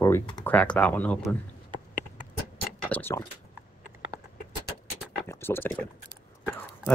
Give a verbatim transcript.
before we crack that one open. This one's strong. Yeah, just looks like it's good.